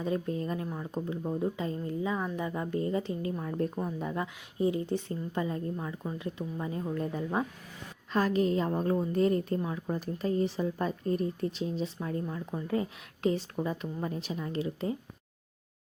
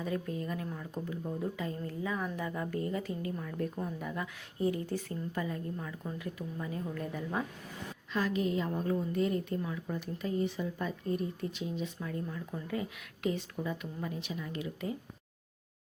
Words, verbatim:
ಆದರೆ ಬೇಗನೆ ಮಾಡ್ಕೊಬಿಡ್ಬೋದು. ಟೈಮ್ ಇಲ್ಲ ಅಂದಾಗ, ಬೇಗ ತಿಂಡಿ ಮಾಡಬೇಕು ಅಂದಾಗ ಈ ರೀತಿ ಸಿಂಪಲ್ಲಾಗಿ ಮಾಡಿಕೊಂಡ್ರೆ ತುಂಬಾ ಒಳ್ಳೆಯದಲ್ವ. ಹಾಗೆ ಯಾವಾಗಲೂ ಒಂದೇ ರೀತಿ ಮಾಡ್ಕೊಳ್ಳೋದ್ಕಿಂತ ಈ ಸ್ವಲ್ಪ ಈ ರೀತಿ ಚೇಂಜಸ್ ಮಾಡಿ ಮಾಡಿಕೊಂಡ್ರೆ ಟೇಸ್ಟ್ ಕೂಡ ತುಂಬಾ ಚೆನ್ನಾಗಿರುತ್ತೆ.